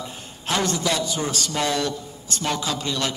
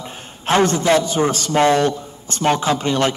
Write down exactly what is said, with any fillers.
How is it that sort of small, small company like